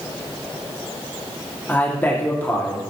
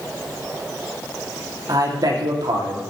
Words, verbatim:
I beg your pardon.